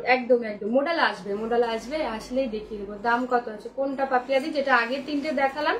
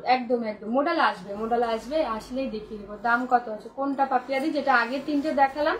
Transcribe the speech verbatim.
একদম একদম মডেল আসবে, মডেল আসবে, আসলেই দেখিয়ে দেবো। দাম কত আছে, কোনটা পাপিয়াদি, যেটা আগের তিনটে দেখালাম